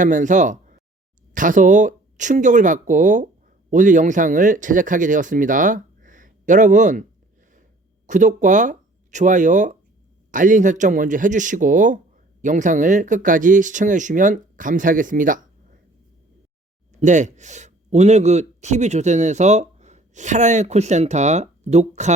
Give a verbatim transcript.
하면서 다소 충격을 받고 오늘 영상을 제작하게 되었습니다. 여러분 구독과 좋아요, 알림 설정 먼저 해주시고 영상을 끝까지 시청해 주시면 감사하겠습니다. 네, 오늘 그 티비 조선에서 사랑의 콜센터 녹화